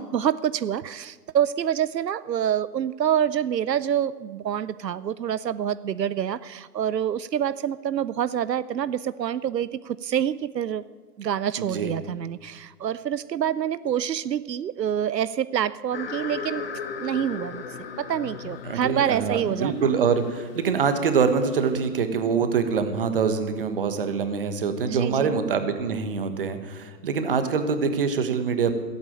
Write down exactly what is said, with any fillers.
बहुत कुछ हुआ। तो उसकी वजह से ना अ, उनका और जो मेरा जो बॉन्ड था वो थोड़ा-सा बहुत बिगड़ गया और उसके बाद से मतलब मैं बहुत ज़्यादा इतना डिसअपॉइंट हो गई थी खुद से ही कि फिर गाना छोड़ जी। दिया था मैंने। और फिर उसके बाद मैंने कोशिश भी की अ, ऐसे प्लेटफ़ॉर्म की लेकिन नहीं हुआ मुझसे, पता नहीं क्यों? हर अरे बार ऐसा ही हाँ, हो जाता बिल्कुल है। और लेकिन आज के दौर में तो चलो ठीक है कि वो वो तो एक लम्हा था और ज़िंदगी में बहुत सारे लम्हे ऐसे होते हैं जो जी, हमारे जी। मुताबिक नहीं होते हैं। लेकिन आजकल तो देखिए सोशल मीडिया